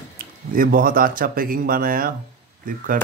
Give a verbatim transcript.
ये बहुत अच्छा पैकिंग बनाया फ्लिपकार्ट।